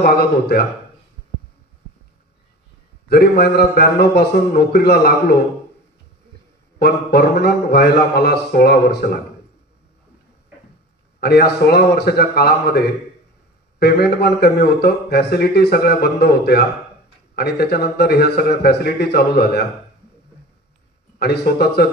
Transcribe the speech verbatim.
मागत होत्या. जरी महिन्यात ब्याण्णव पासून नोकरीला लागलो पण परमनंट व्हायला मला सोळा वर्ष लागले. आणि या सोळा वर्षाच्या काळामध्ये पेमेंट पण कमी होतं, फॅसिलिटी सगळ्या बंद होत्या आणि त्याच्यानंतर ह्या सगळ्या फॅसिलिटी चालू झाल्या आणि स्वतःच